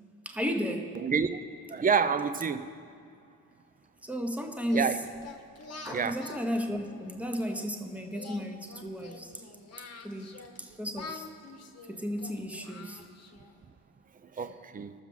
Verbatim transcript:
Are you there? Okay. Yeah, I'm with you. So sometimes Yeah, it's yeah. something like that should happen. That's why you see some men getting married to two wives, three, because of fertility issues. Okay.